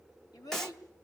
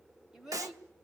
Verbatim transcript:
You ready?